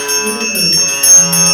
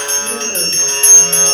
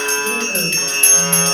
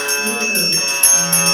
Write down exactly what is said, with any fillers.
(no speech)